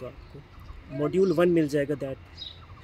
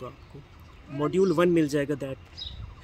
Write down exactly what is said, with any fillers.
आपको module one मिल जाएगा that